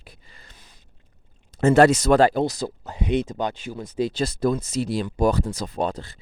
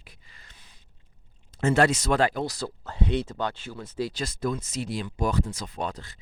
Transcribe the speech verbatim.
And that is what I also hate about humans. They just don't see the importance of water.